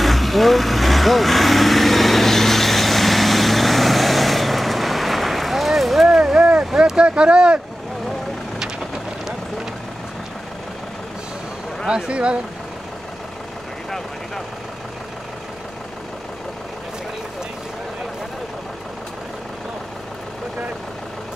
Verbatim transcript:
Um, dois. Ei, ei, ei, carete, carete. Ah, sí, vale. Me ha quitado, me ha quitado.